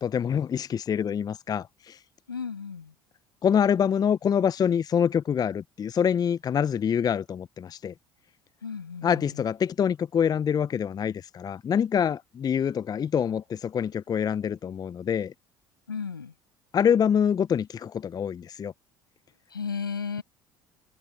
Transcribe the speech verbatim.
建物を意識していると言いますか、うんうん。このアルバムのこの場所にその曲があるっていう、それに必ず理由があると思ってまして。うんうん。アーティストが適当に曲を選んでるわけではないですから、何か理由とか意図を持ってそこに曲を選んでると思うので、うん。アルバムごとに聴くことが多いんですよ。へえ。